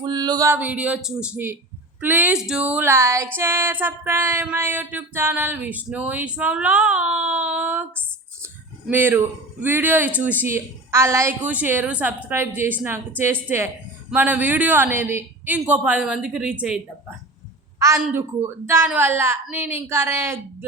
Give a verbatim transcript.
ఫుల్గా వీడియో చూసి please do like share subscribe my YouTube channel Vishnu ఈశ్వ vlogs. మీరు video చూసి ఆ లైక్ షేరు సబ్స్క్రైబ్ చేసిన చేస్తే మన వీడియో అనేది ఇంకో పది మందికి రీచ్ అయ్యిద్దబ్బా. అందుకు దానివల్ల నేను ఇంకా రెగ్యులర్